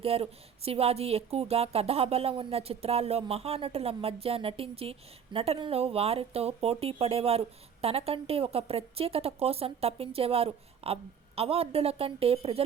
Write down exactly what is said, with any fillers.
గారు శివాజీ ఎక్కువగా కథాబలం ఉన్న చిత్రాల్లో మహానటుల మధ్య నటించి నటనలో వారితో పోటీ పడేవారు. తనకంటే ఒక ప్రత్యేకత కోసం తప్పించేవారు. అవార్డుల కంటే ప్రజలు